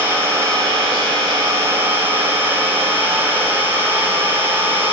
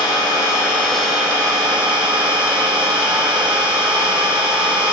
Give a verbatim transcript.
(no speech)